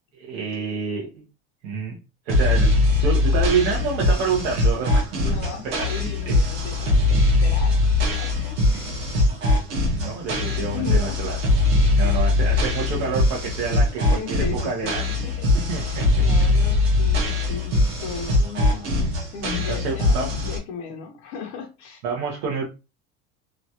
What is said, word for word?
Eh, mm, o sea, ¿tú, tú estás adivinando o me estás preguntando? No, estoy adivinando, sí. Espera, ¿hace? No, definitivamente no es helado. No, no, hace, hace mucho calor para que sea la que cualquier época del año. Entonces, va- Es que me, ¿no? vamos con el